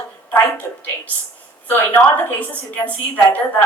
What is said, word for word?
tripeptides. So in all the cases you can see that uh, the